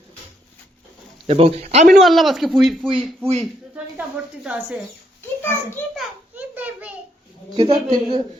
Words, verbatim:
এবং আমি নো আল্লাহ আজকে ফুই ফুই ফুই তোরিটা ভর্তি তো আছে কিতা কিতা কি দেবে কিতা